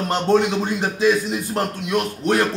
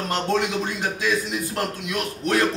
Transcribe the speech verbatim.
ma boli ga bulinga te sinisi mantu nyos oya